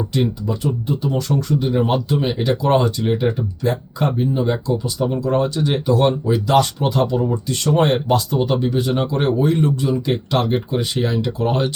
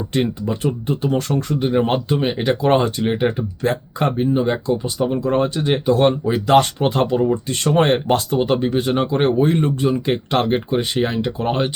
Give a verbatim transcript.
Fourteenth বা চোদ্দতম সংশোধনের মাধ্যমে এটা করা হয়েছিল। এটা একটা ব্যাখ্যা, ভিন্ন ব্যাখ্যা উপস্থাপন করা হয়েছে যে তখন ওই দাস প্রথা পরবর্তী সময়ের বাস্তবতা বিবেচনা করে ওই লোকজনকে টার্গেট করে সেই আইনটা করা হয়েছে।